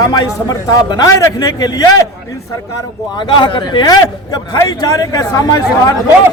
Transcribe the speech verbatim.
हमारी समर्था बनाए रखने के लिए इन सरकारों को आगाह करते हैं कि भाईचारे के सामाजिक सौहार्द को